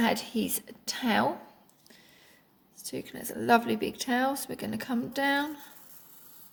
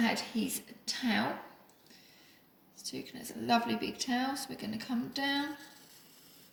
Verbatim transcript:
add his tail. This toucan has a lovely big tail, so we're going to come down